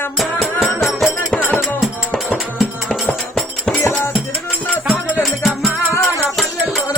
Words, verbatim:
ఇలా తిరుగున్న సాగులు ఎందుకమ్మా నా పల్లెల్లో